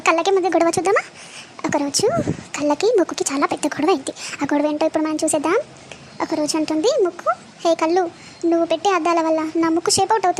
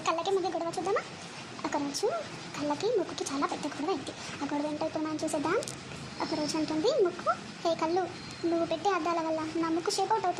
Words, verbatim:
కళ్ళకి మధ్య గొడవ చూద్దామా. ఒకరోజు కళ్ళకి ముక్కుకి చాలా పెద్ద గొడవ అయింది. ఆ గొడవ ఏంటో ఇప్పుడు మనం చూసేద్దాం. ఒకరోజు అంటుంది ముక్కు, హే కళ్ళు, నువ్వు పెట్టే అద్దాల వల్ల నా ముక్కు షేప్ అవుట్ అవుతుంది.